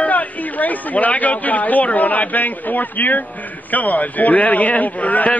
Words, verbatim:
When I go through the quarter, when I bang fourth gear, come on, dude. Do that again?